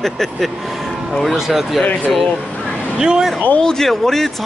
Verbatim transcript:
Oh, we're just at the arcade. You ain't old yet. What are you talking about?